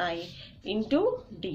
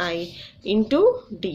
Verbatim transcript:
I into D.